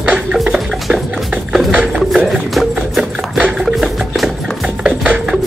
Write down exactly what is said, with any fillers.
(no speech)